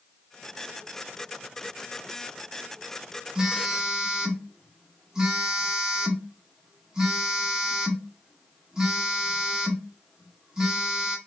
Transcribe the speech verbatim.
(no speech)